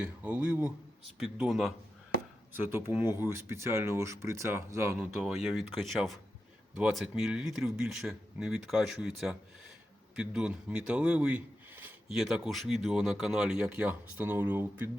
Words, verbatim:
Оливу з піддона за допомогою спеціального шприця загнутого я відкачав двадцять мілілітрів, більше не відкачується. Піддон металевий. Є також відео на каналі, як я встановлював піддон.